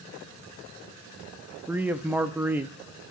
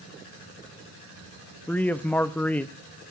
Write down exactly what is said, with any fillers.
Brie of Marguerite.